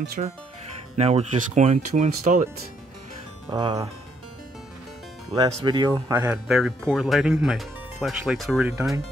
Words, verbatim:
sensor. Now we're just going to install it. Uh, last video I had very poor lighting. My flashlight's already dying.